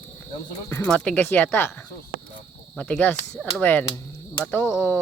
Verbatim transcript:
Matigas yata. Matigas. Ano ba yan? Bato o